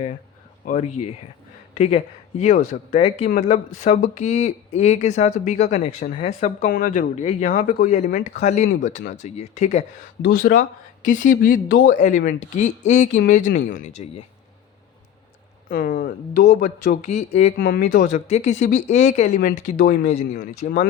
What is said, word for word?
है और ये है, ठीक है। ये हो सकता है कि मतलब सबकी ए के साथ बी का कनेक्शन है, सबका होना जरूरी है, यहाँ पे कोई एलिमेंट खाली नहीं बचना चाहिए, ठीक है। दूसरा, किसी भी दो एलिमेंट की एक इमेज नहीं होनी चाहिए। दो बच्चों की एक मम्मी तो हो सकती है, किसी भी एक एलिमेंट की दो इमेज नहीं होनी चाहिए। मान